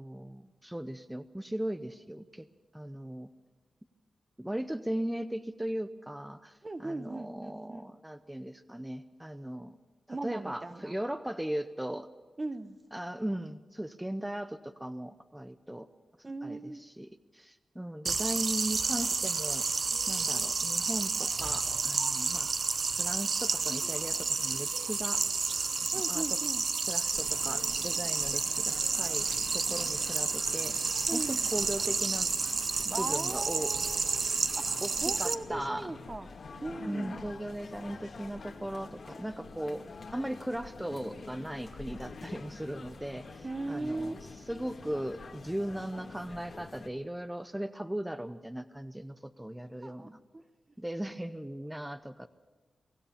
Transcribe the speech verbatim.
そうですね、面白いですよ。けあの割と前衛的というか、あのなんていうんですかね、あの例えばヨーロッパで言うと、うん、あうん、そうです、現代アートとかも割とあれですし、うん、デザインに関しても、なんだろう、日本とか、あの、まあ、フランスとかそのイタリアとかその歴史が、アートクラフトとかデザインの歴史が深いところに比べて、もう少し工業的な部分が大きかった、うん、工業デザイン的なところとか、なんかこう、あんまりクラフトがない国だったりもするので、あのすごく柔軟な考え方でいろいろそれタブーだろみたいな感じのことをやるようなデザイナーとか